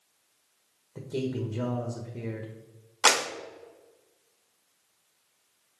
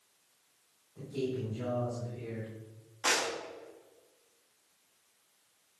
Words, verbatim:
The gaping jaws appeared.